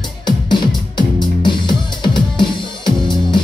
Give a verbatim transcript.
(no speech)